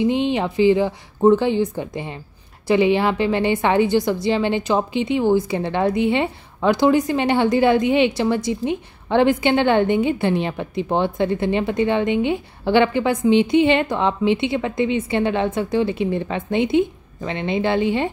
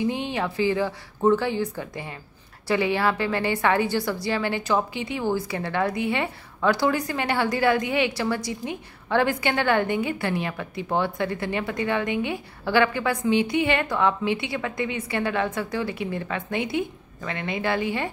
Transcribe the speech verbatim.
चीनी या फिर गुड़ का यूज़ करते हैं। चलिए यहाँ पे मैंने सारी जो सब्जियाँ मैंने चॉप की थी वो इसके अंदर डाल दी है और थोड़ी सी मैंने हल्दी डाल दी है, एक चम्मच जितनी। और अब इसके अंदर डाल देंगे धनिया पत्ती, बहुत सारी धनिया पत्ती डाल देंगे। अगर आपके पास मेथी है तो आप मेथी के पत्ते भी इसके अंदर डाल सकते हो, लेकिन मेरे पास नहीं थी तो मैंने नहीं डाली है।